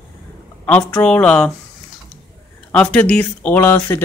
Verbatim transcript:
After all, uh, after these all are set